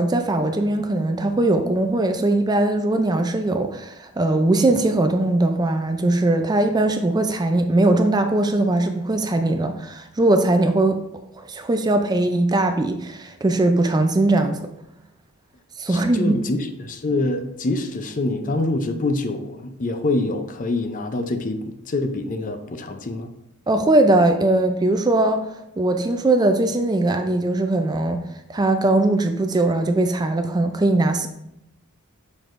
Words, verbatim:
在法国这边可能它会有工会，所以一般如果你要是有呃无限期合同的话，就是它一般是不会裁你，没有重大过失的话是不会裁你的，如果裁你会会需要赔一大笔就是补偿金这样子。所以就即使是即使是你刚入职不久，也会有可以拿到这批这笔那个补偿金吗？呃，会的，呃，比如说我听说的最新的一个案例就是可能他刚入职不久，然后就被裁了，可能可以拿